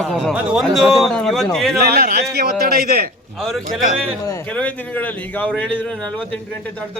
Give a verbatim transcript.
ಅದು ಒಂದು ಇವತ್ತೇನು ರಾಜಕೀಯ ಒತ್ತಡ ಇದೆ. ಅವರು ಕೆಲವೇ ಕೆಲವೇ ದಿನಗಳಲ್ಲಿ ಈಗ ಅವ್ರು ಹೇಳಿದ್ರು ನಲವತ್ತೆಂಟು ಗಂಟೆ ತಾಳ್ತಾರೆ